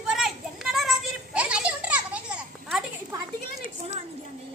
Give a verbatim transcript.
என்னடா ராஜி